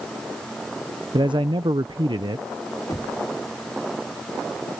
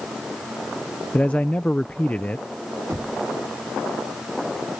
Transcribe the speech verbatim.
But as I never repeated it,